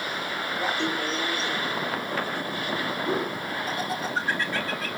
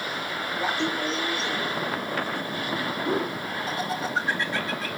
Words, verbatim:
Rocky Williams.